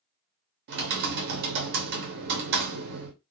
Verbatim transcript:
(no speech)